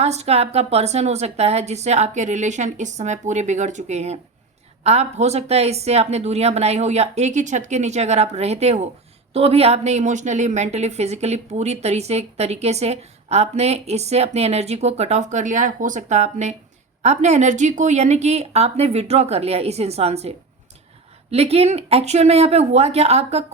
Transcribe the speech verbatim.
Past का आपका person हो सकता है जिससे आपके रिलेशन इस समय पूरे बिगड़ चुके हैं। आप हो सकता है इससे आपने दूरियां बनाई हो, या एक ही छत के नीचे अगर आप रहते हो तो भी आपने इमोशनली, मेंटली, फिजिकली पूरी तरीके तरीके से आपने इससे अपनी एनर्जी को कट ऑफ कर लिया है। हो सकता है आपने आपने एनर्जी को यानी कि आपने विड्रॉ कर लिया इस इंसान से। लेकिन एक्चुअल में यहाँ पे हुआ क्या, आपका